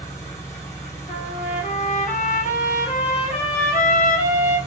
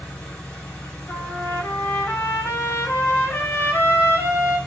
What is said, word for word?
(no speech)